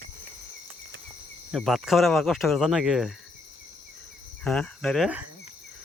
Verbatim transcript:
ভাত খাওয়ার আবার কষ্ট করে নাকি? হ্যাঁ আরে